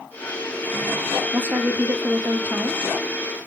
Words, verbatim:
Must I repeat it for the third time?